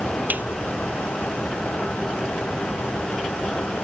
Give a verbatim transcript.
(no speech)